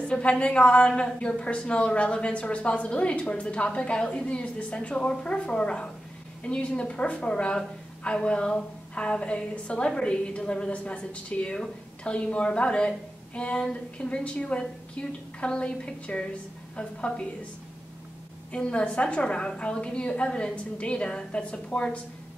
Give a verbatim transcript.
Depending on your personal relevance or responsibility towards the topic, I'll either use the central or peripheral route. And using the peripheral route, I will have a celebrity deliver this message to you, tell you more about it, and convince you with cute, cuddly pictures of puppies. In the central route, I will give you evidence and data that supports